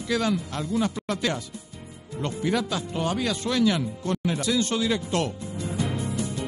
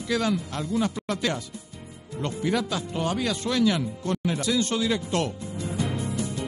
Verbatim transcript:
quedan algunas plateas. Los Piratas todavía sueñan con el ascenso directo.